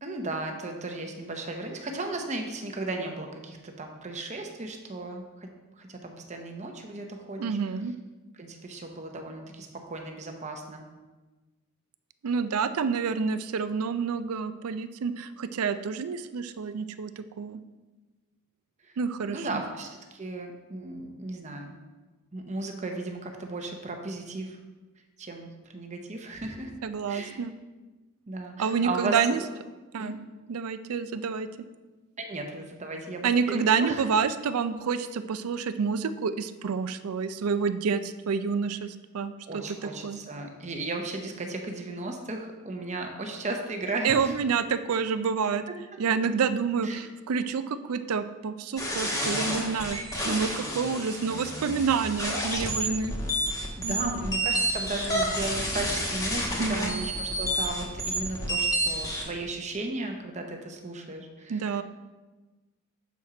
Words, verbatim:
Ну да, это тоже есть небольшая вероятность. Хотя у нас на Египте никогда не было каких-то там происшествий, что хо хотя там постоянно и ночью где-то ходишь. Мгм. В принципе, всё было довольно-таки спокойно и безопасно. Ну да, там, наверное, всё равно много полиции. Хотя я тоже не слышала ничего такого. Ну и Ну хорошо. да, всё-таки, м, не знаю, м музыка, видимо, как-то больше про позитив, чем про негатив. Согласна. Да. А вы А у никогда вас, не с А, мгм. давайте, задавайте. А нет, вы задавайте, я А просто никогда перебила. не бывает, что вам хочется послушать музыку из прошлого, из своего детства, юношества, что-то Очень такое? хочется. И я вообще дискотека девяностых у меня очень часто И играет. у меня такое же бывает. Я иногда думаю: включу какую-то попсу просто, я не знаю. Думаю: какой ужас, но воспоминания мне важны. Да, мне кажется, так даже сделать качественную музыку там или ещё что-то, а вот именно то, что твои ощущения, когда ты это слушаешь. Да.